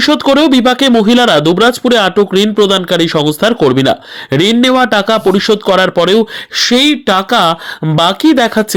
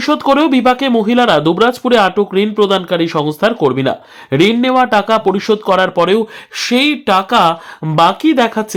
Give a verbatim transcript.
পরিশোধ করেও বিপাকে মহিলারা। দুবরাজপুরে আটক ঋণ প্রদানকারী সংস্থার কর্মীরা। ঋণ নেওয়া টাকা পরিশোধ করার পরেও সেই টাকা বাকি দেখাচ্ছে